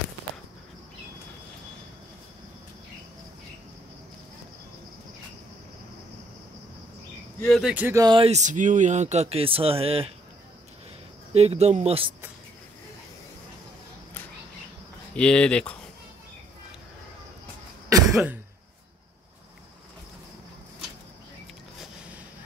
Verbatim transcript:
ये देखिएगा इस व्यू यहाँ का कैसा है, एकदम मस्त। ये देखो